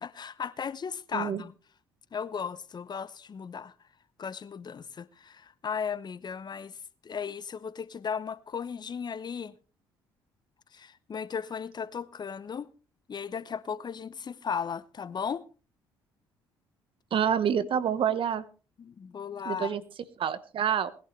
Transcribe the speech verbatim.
Até de estado. Uhum. Eu gosto, eu gosto de mudar. Gosto de mudança. Ai, amiga, mas é isso. Eu vou ter que dar uma corridinha ali. Meu interfone tá tocando. E aí daqui a pouco a gente se fala, tá bom? Ah, amiga, tá bom, vai lá. Vou Depois a lá. gente se fala. Tchau.